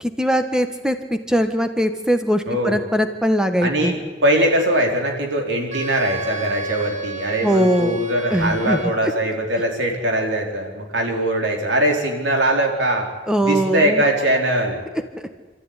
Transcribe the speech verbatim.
किती वेळा तेच-तेच पिक्चर किंवा तेच-तेच गोष्टी हो. परत-परत पण आणि लागायच्या. पहिले कसं व्हायचं ना, की तो एंटिना राहायचा घराच्या वरती. अरे, मग तो हो. जर हलला थोडासा मग त्याला सेट करायला जायचं. मग खाली ओरडायचं, "अरे, सिग्नल आलं का? दिसतंय हो. का चॅनल?"